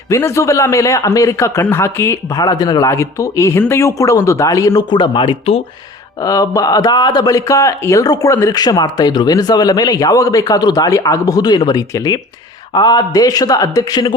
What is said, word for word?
ವೆನೆಜುವೆಲಾ ಮೇಲೆ ಅಮೆರಿಕ ಕಣ್ಣು ಹಾಕಿ ಬಹಳ ದಿನಗಳಾಗಿತ್ತು. ಈ ಹಿಂದೆಯೂ ಕೂಡ ಒಂದು ದಾಳಿಯನ್ನು ಕೂಡ ಮಾಡಿತ್ತು. ಅದಾದ ಬಳಿಕ ಎಲ್ಲರೂ ಕೂಡ ನಿರೀಕ್ಷೆ ಮಾಡ್ತಾ ಇದ್ರು ವೆನೆಜುವೆಲಾ ಮೇಲೆ ಯಾವಾಗ ಬೇಕಾದರೂ ದಾಳಿ ಆಗಬಹುದು ಎನ್ನುವ ರೀತಿಯಲ್ಲಿ. ಆ ದೇಶದ ಅಧ್ಯಕ್ಷನಿಗೂ